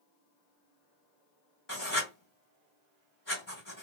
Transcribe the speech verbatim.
(no speech)